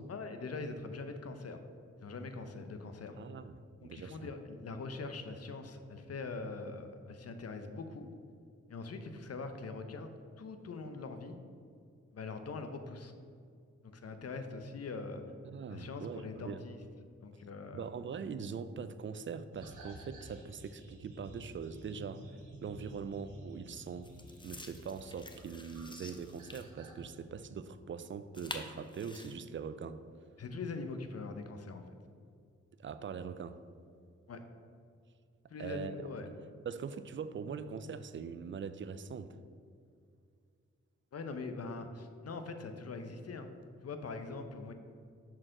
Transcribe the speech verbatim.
Ouais, et déjà, ils attrapent jamais de cancer. Ils ont jamais cancer de cancer. Ah, Donc ils déjà font ça. des la recherche, la science, elle fait, heu, elle s'y intéresse beaucoup et ensuite, il faut savoir que les requins, tout au long de leur vie, bah, leurs dents, elles repoussent. Donc ça intéresse aussi, heu, la Ah, science pour ouais, les bien. dentistes. Donc heu, Bah, en vrai, ils n'ont pas de cancer parce qu'en fait, ça peut s'expliquer par des choses. Déjà, l'environnement où ils sont ne fait pas en sorte qu'ils aient des cancers parce que je sais pas si d'autres poissons peuvent attraper ou c'est juste les requins. c'est tous les animaux qui peuvent avoir des cancers, en fait. À part les requins. Ouais, tous les Euh, animaux, ouais. Parce qu'en fait, tu vois, pour moi, le cancer, c'est une maladie récente. Ouais, non, mais ben, non, en fait, ça a toujours existé, hein. Tu vois, par exemple, moi